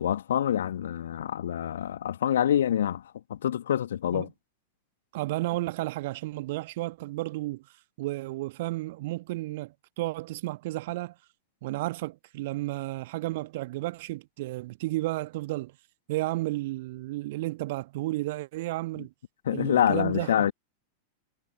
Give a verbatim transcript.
وهتفرج عن على هتفرج عليه يعني. حطيته في خططي خلاص. طب انا اقول لك على حاجه عشان ما تضيعش وقتك برضو و- وفاهم ممكن انك تقعد تسمع كذا حلقه، وانا عارفك لما حاجه ما بتعجبكش بت... بتيجي بقى تفضل ايه يا عم ال- اللي انت بعتهولي ده، ايه يا عم ال- لا لا الكلام مش ده. عارف.